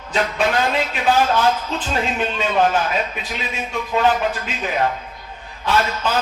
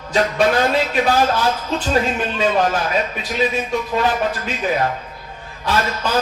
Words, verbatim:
जब बनाने के बाद आज कुछ नहीं मिलने वाला है, पिछले दिन तो थोड़ा बच भी गया, आज पांच